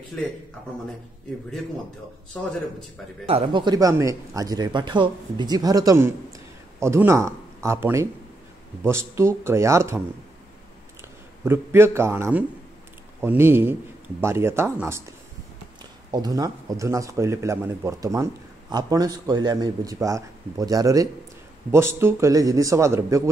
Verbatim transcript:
देखले आपण माने ए वीडियो को मध्य सहजरे बुझी पारिबे। आरंभ करिबा आमे आज रे पाठ डिजि भारतम अधुना आपणे वस्तु क्रयार्थम रूप्यकाणाम अनिवार्यता नास्ति। अधुना अधुना कहले पिला माने वर्तमान, आपण कहले आमे बुझिबा बाजार रे, वस्तु कहले जिनिस बा द्रव्य को